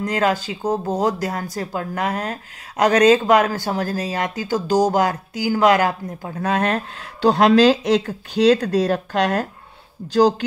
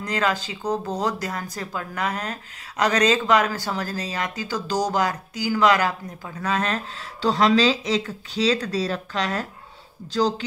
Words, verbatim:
कन्या राशि को बहुत ध्यान से पढ़ना है। अगर एक बार में समझ नहीं आती तो दो बार तीन बार आपने पढ़ना है। तो हमें एक खेत दे रखा है जो कि